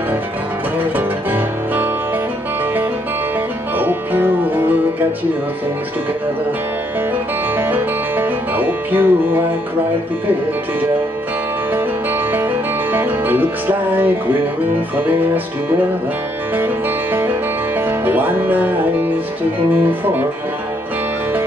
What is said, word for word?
Hope you got your things together. Hope you are quite prepared to jump. It looks like we're in for nasty weather. One eye is taking for a nap.